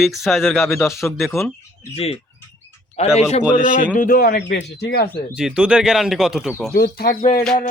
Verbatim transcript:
Big সাইজের গাবি দর্শক দেখুন। জি আর এই সব দুধও অনেক বেশি, ঠিক আছে। জি দুধের গ্যারান্টি কতটুকু? দুধ থাকবে এটার